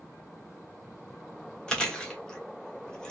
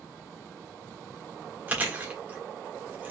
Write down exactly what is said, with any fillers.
(no speech)